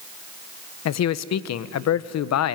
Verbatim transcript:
As he was speaking, a bird flew by